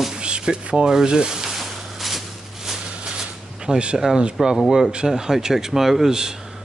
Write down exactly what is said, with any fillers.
Spitfire, is it? Place that Alan's brother works at, H X Motors.